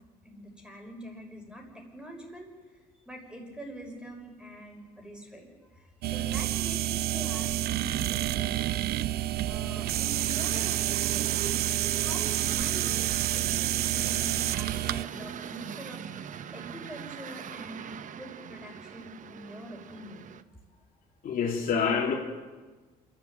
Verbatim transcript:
And the challenge ahead is not technological, but ethical wisdom and restraint. So that makes me to ask uh, in your opinion, how might the future of agriculture and food production, in your opinion? Yes, and